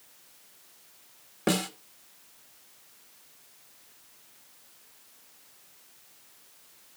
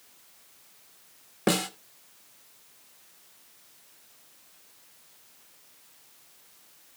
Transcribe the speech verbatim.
(no speech)